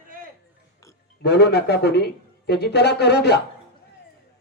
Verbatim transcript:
बोलू नका कोणी, त्याची त्याला करू द्या.